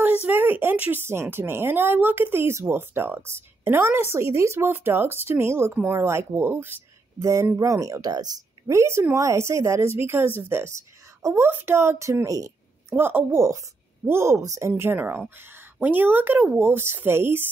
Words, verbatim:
is very interesting to me, and I look at these wolf dogs. And honestly, these wolf dogs to me look more like wolves than Romeo does. Reason why I say that is because of this. A wolf dog to me, well, a wolf, wolves in general, when you look at a wolf's face,